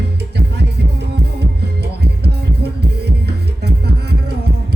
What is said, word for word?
(no speech)